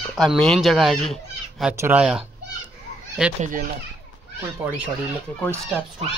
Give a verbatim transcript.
आ main जगह हैगी है चौराया, इत्थे जे ना कोई पौड़ी शौड़ी मतलब कोई स्टैप्स